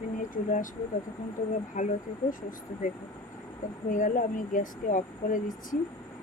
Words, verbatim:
নিয়ে চলে আসবো। ততক্ষণ তোমরা ভালো থেকো, সুস্থ থেকো। তো হয়ে গেল, আমি গ্যাসকে অফ করে দিচ্ছি।